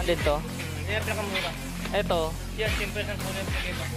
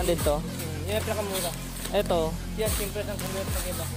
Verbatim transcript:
Dito. Yan pinakamura. Ito. Yan simple ng kulay ng iba.